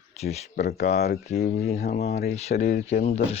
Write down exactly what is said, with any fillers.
जिस प्रकार की भी हमारे शरीर के अंदर